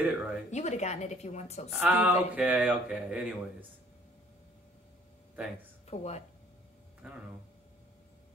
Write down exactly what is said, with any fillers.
Hit it right. You would have gotten it if you weren't so stupid. Ah, okay, okay. Anyways. Thanks. For what? I don't know.